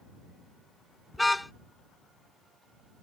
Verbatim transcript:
(no speech)